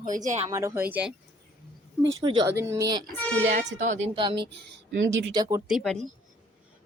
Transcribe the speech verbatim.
হয়ে যায়, আমারও হয়ে যায়। বিশেষ করে যতদিন মেয়ে স্কুলে আছে ততদিন তো আমি ডিউটিটা করতেই পারি।